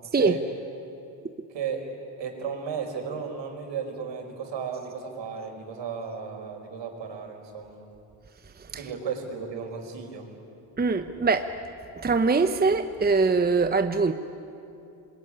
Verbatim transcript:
Sì, che è tra un mese, però non, non ho idea di, come, di cosa, di cosa fare, di cosa, di cosa apparare, insomma. Quindi per questo ti chiedo un consiglio. Mm, beh, tra un mese, eh, a giugno.